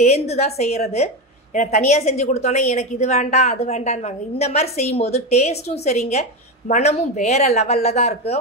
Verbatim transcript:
சேர்ந்து தான் செய்கிறது. எனக்கு தனியாக செஞ்சு கொடுத்தோன்னே எனக்கு இது வேண்டாம் அது வேண்டான்னு வாங்க. இந்த மாதிரி செய்யும்போது டேஸ்ட்டும் சரிங்க, மனமும் வேறு லெவலில் தான் இருக்குது.